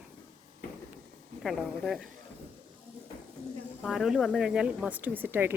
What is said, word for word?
കണ്ടോ അവിടെ പാരോല് വന്നു കഴിഞ്ഞാൽ മസ്റ്റ് വിസിറ്റ് ആയിട്ടുള്ള